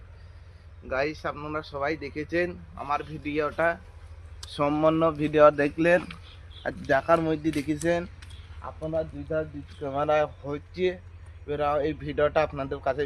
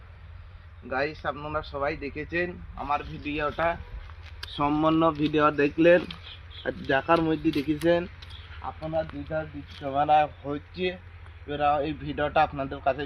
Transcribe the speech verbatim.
guys আপনারা সবাই দেখেছেন আমার ভিডিওটা, সম্পূর্ণ ভিডিও দেখলেন, আর দেখার মধ্যে দেখেছেন আপনারা দুইটা ক্যামেরা হচ্ছে, এরা এই ভিডিওটা আপনাদের কাছে